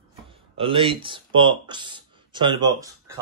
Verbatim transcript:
Elite box, trainer box.